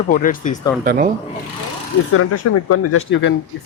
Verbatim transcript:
Portraits తీస్తూ ఉంటాను. If you're interested మీకు కొన్ని జస్ట్ యూ కెన్ ఇఫ్